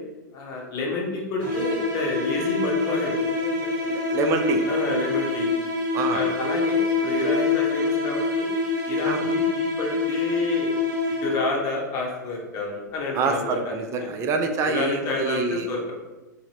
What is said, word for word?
ఆ! Lemon tea కొడితే ఇంకా ఏసీ పడిపోలేదు. Lemon tea. ఆ! Lemon tea. ఆ! అలాగే ఇప్పుడు ఇరాన్ ఎంత ఫేమస్ కాబట్టి ఇరాన్‌కి టీ పడితే ఇటు రాదా ఆ స్వర్గం అని ఆ! అంటారన్నమాట. స్వర్గం నిజంగా. ఇరానీ చాయ్ ఇరానీ చాయ్ ఈ తాగితే స్వర్గం.